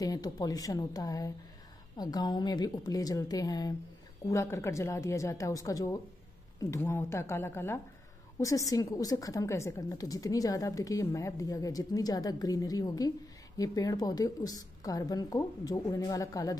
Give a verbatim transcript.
हैं तो पॉल्यूशन होता है, गाँव में भी उपले जलते हैं, कूड़ा करकट जला दिया जाता है, उसका जो धुआं होता है काला काला, उसे सिंक उसे ख़त्म कैसे करना। तो जितनी ज़्यादा आप देखिए ये मैप दिया गया, जितनी ज़्यादा ग्रीनरी होगी ये पेड़ पौधे उस कार्बन को जो उड़ने वाला काला